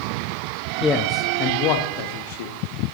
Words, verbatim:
Yes, and what does it show?